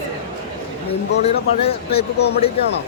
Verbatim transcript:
നിംബോളിയുടെ പഴയ type comedy ഒക്കെ ആണോ?